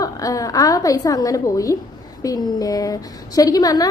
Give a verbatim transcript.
ആ പൈസ അങ്ങനെ പോയി. പിന്നെ ശരിക്കും പറഞ്ഞാൽ